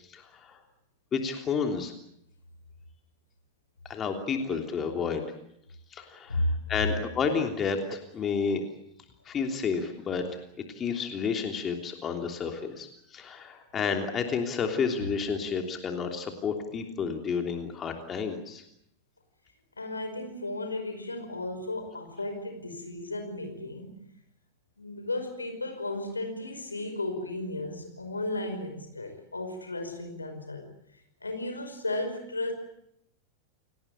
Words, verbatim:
which phones allow people to avoid. And avoiding depth may feel safe, but it keeps relationships on the surface. And I think surface relationships cannot support people during hard times. And I think phone addiction also affect decision making because people constantly seek opinions online instead of trusting themselves. And you know, self trust